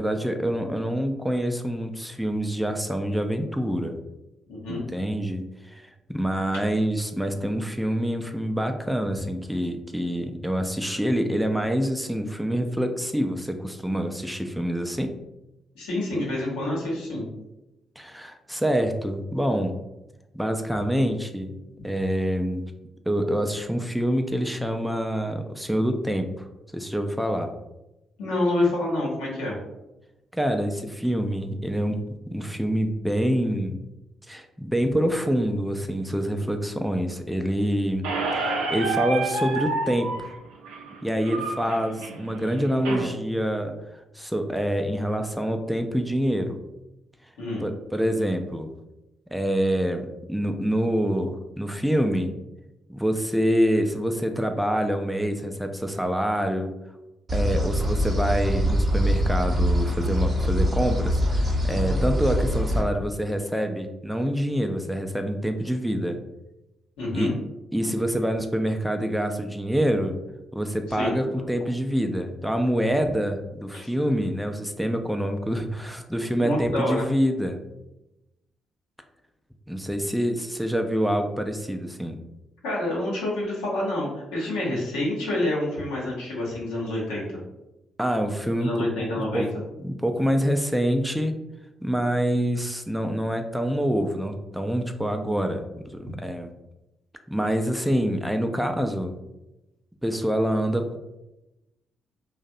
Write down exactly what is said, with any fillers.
Na verdade, eu, não- eu não conheço muitos filmes de ação e de aventura, Uhum. entende? Mas, mas tem um filme, um filme bacana, assim, que, que eu assisti. Ele, ele é mais, assim, um filme reflexivo. Você costuma assistir filmes assim? Sim, sim, de vez em quando eu assisto sim. Certo. Bom, basicamente, é, eu, eu assisti um filme que ele chama O Senhor do Tempo. Não sei se você já ouviu falar. Não, não ouvi falar não, como é que é? Cara, esse filme, ele é um, um filme bem, bem profundo, assim, em suas reflexões. Ele, ele fala sobre o tempo. E aí ele faz uma grande analogia so- é, em relação ao tempo e dinheiro. Por, Hum, por exemplo, é, no, no, no filme, você, se você trabalha um mês, recebe seu salário, é, ou se você vai no supermercado fazer, uma, fazer compras, é, tanto a questão do salário você recebe não em dinheiro, você recebe em tempo de vida. uhum, E, e se você vai no supermercado e gasta o dinheiro, você paga sim. com tempo de vida. Então a moeda do filme, né, o sistema econômico do, do filme é Nossa, da tempo de hora. vida. Não sei se, se você já viu algo parecido, assim. Cara, eu não tinha ouvido falar não. Esse filme é recente ou ele é um filme mais antigo, assim, dos anos oitenta? Ah, é um filme Dos um anos pouco, oitenta, um noventa? pouco, um pouco mais recente, mas não, não é tão novo, não tão, tipo, agora. É, mas, assim, aí no caso, a pessoa, ela anda